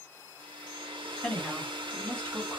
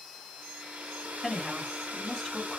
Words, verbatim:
Anyhow, we must go quick.